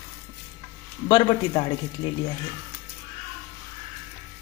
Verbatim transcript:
बरबटी डाळ घेतलेली आहे.